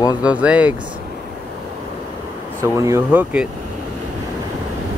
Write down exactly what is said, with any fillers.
One of those eggs. So when you hook it,